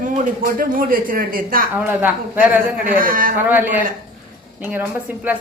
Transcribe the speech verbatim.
மூடி போட்டு மூடி வச்சிட வேண்டியதுதான், அவ்வளவுதான், வேற எதுவும் கிடையாது. பரவாயில்லையா? நீங்க ரொம்ப சிம்பிளா